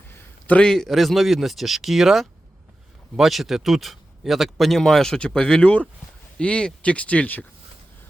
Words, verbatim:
Три різновидності шкіра. Бачите, тут, я так розумію, що типу велюр і текстильчик.